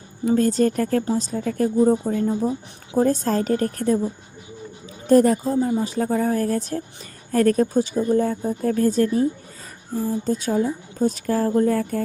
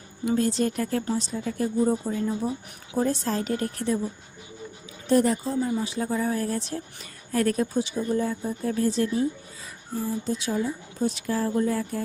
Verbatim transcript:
ভেজে এটাকে মশলাটাকে গুঁড়ো করে নেব, করে সাইডে রেখে দেব। তো দেখো আমার মশলা করা হয়ে গেছে। এদিকে ফুচকাগুলো একে একে ভেজে নিই। তো চলো ফুচকাগুলো একে